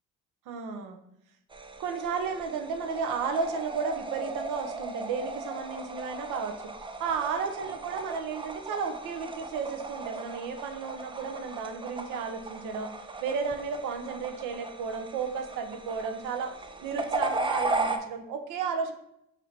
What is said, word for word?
ఆ! కొన్నిసార్లు ఏమైద్దంటే మనకి ఆలోచనలు కూడా విపరీతంగా వస్తుంటాయి. దేనికి సంబంధించినవైనా కావచ్చు. ఆ ఆలోచనలు కూడా మనల్ని ఏంటంటే చాలా ఉక్కిరిబిక్కిరి చేసేస్తూ ఉంటాయి. మనం ఏ పనిలో ఉన్నా కూడా మనం దాని గురించే ఆలోచించడం, వేరే దాని మీద కాన్సంట్రేట్ చేయలేకపోవడం, ఫోకస్ తగ్గిపోవడం, చాలా నిరుత్సాహంగా అలా అనిపించడం. ఒకే ఆలోచన